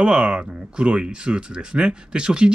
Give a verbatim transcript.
はあの黒いスーツですね。で、初期